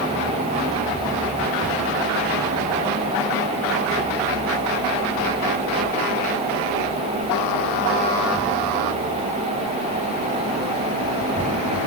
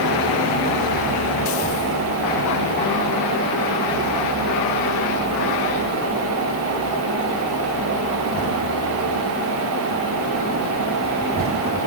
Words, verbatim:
(no speech)